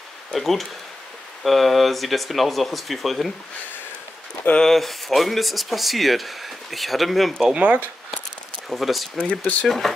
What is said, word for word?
Na gut, äh, sieht jetzt genauso aus wie vorhin. Äh, Folgendes ist passiert. Ich hatte mir im Baumarkt, ich hoffe, das sieht man hier ein bisschen,